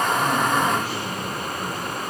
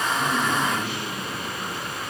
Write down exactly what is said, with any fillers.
(no speech)